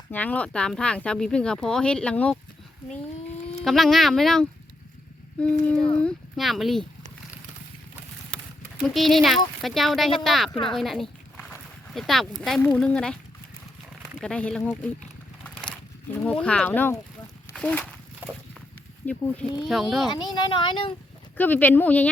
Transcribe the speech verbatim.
ย่างเลาะตามทางชาวบีเพิ่งกระเพาะเฮ็ดละงกนี่กำลังงามเลยเนาะงามมาลีเมื่อกี้นี่นะกระเจ้าได้เฮ็ดตาบพี่น้องเอ้ยนะนี่เฮ็ดตาบได้หมูนึงก็ได้ก็ได้เฮ็ดละงกอีกเฮ็ดละงกขาวเนาะปุ๊บยี่ปูช่องดอกอันนี้น้อยๆนึงคือไปเป็นหมูใหญ่